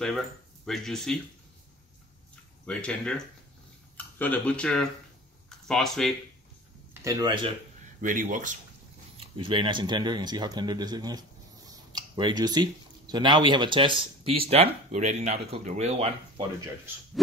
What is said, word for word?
flavor, very juicy, very tender. So the butcher phosphate tenderizer really works. It's very nice and tender. You can see how tender this thing is. Very juicy. So now we have a test piece done. We're ready now to cook the real one for the judges.